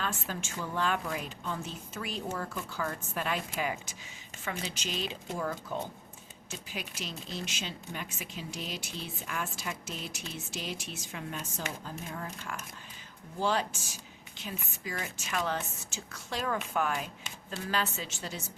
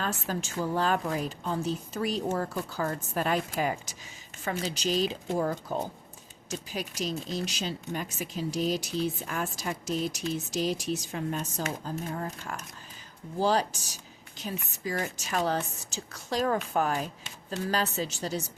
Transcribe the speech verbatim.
ask them to elaborate on the three oracle cards that I picked from the Jade Oracle, depicting ancient Mexican deities, Aztec deities, deities from Mesoamerica. What can Spirit tell us to clarify the message that is